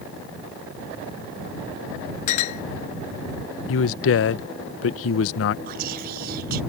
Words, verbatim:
He was dead, but he was not. What did he eat?